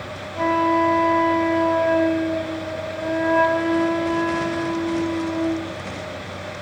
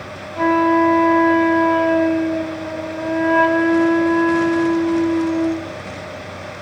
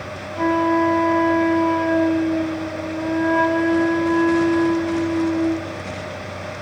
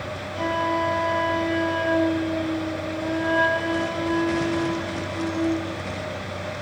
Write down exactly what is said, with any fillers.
(no speech)